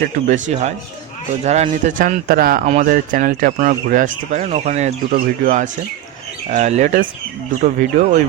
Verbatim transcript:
একটু বেশি হয়। তো যারা নিতে চান তারা আমাদের চ্যানেলটি আপনারা ঘুরে আসতে পারেন, ওখানে দুটো ভিডিও আছে লেটেস্ট দুটো ভিডিও, ওই